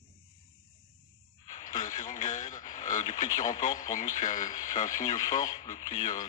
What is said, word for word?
De la saison de Gaël, euh, du prix qu'il remporte, pour nous c'est un signe fort, le prix euh,